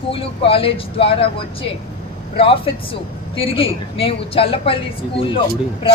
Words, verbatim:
school college ద్వారా వచ్చే profits తిరిగి మేము చల్లపల్లి స్కూల్లో